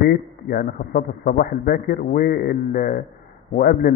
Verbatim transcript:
البيت يعني خاصة الصباح الباكر وقبل